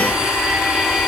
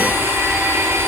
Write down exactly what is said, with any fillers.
(no speech)